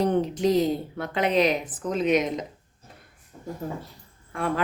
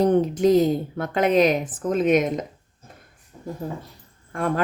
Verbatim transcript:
ಇಡ್ಲಿ ಮಕ್ಕಳಿಗೆ ಸ್ಕೂಲ್ಗೆ